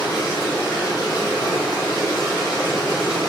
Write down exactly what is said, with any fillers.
(no speech)